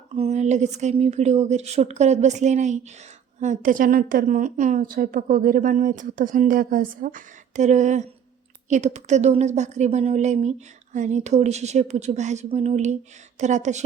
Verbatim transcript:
लगेच काही मी व्हिडिओ वगैरे शूट करत बसले नाही. त्याच्यानंतर मग स्वयंपाक वगैरे बनवायचं होतं संध्याकाळचा. तर इथं फक्त दोनच भाकरी बनवल्या मी आणि थोडीशी शेपूची भाजी बनवली. तर आता